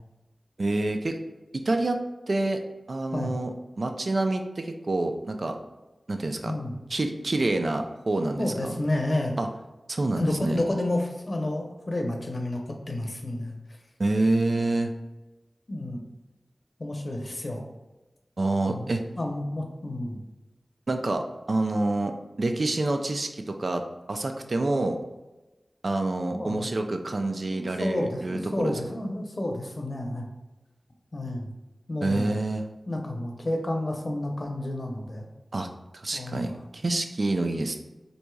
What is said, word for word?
ええ、けイタリアって、あはい。の、街並みって結構、なんか、なんていうんですか、うん。き、綺麗な方なんですか？そうですね。あ、そうなんでええ、どこ、どこすね。でも、あの、古い街並み残ってますんで、ええ、うん。面白いですよ。あー、あ、え、も、うん。なんか、あの、歴史の知識とか浅くても、あの、面ま白く感じあ、らそうです。れるところですか？そう、そうですね。ええ、えもえ、う、なんかもう景観がそんな感じなので、あ、確かに。あ景色のいいです